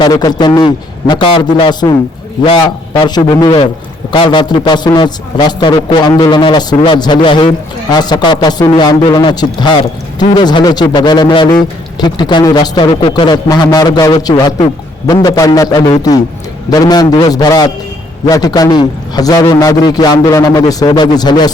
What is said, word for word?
कार्यकर्त्यांनी नकार दिला असून या पार्श्वभूमीवर काल रात्रीपासूनच रास्ता रोको आंदोलनाला सुरुवात झाली आहे। आज सकाळपासून या आंदोलनाची धार तीव्र झाल्याचे बघायला मिळाले। ठिकठिकाणी रास्ता रोको करत महामार्गावरची वाहतूक बंद पाडण्यात आली होती। दरम्यान दिवसभरात या ठिकाणी हजारो नागरिक या आंदोलनामध्ये सहभागी झाले।